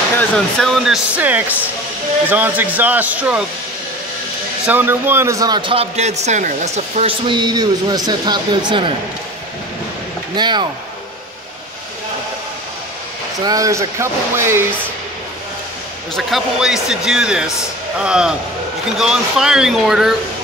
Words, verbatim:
Because on cylinder six is on its exhaust stroke. Cylinder one is on our top dead center. That's the first thing you do, is we're gonna set top dead center. Now, so now there's a couple ways, there's a couple ways to do this. Uh, you can go in firing order,